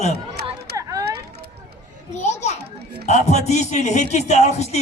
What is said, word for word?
Fatih'i söyle, herkes de alkışlayın.